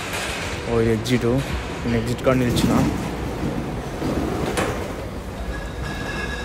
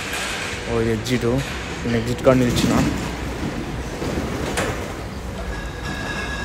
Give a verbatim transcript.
ఓ exit, నేను exit card నిలిచిన.